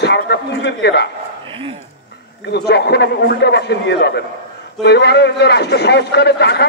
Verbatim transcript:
ছাড়টা তুলবেন কেনা, কিন্তু যখন আপনি উল্টা পাশে নিয়ে যাবেন। তো এবারে রাষ্ট্র সংস্কারে টাকা